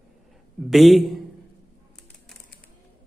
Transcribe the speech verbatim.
B